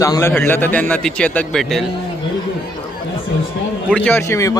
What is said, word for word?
चांगलं घडलं तर त्यांना ती चेतक भेटेल. पुढच्या वर्षी मी पण